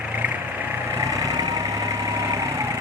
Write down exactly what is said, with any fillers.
(no speech)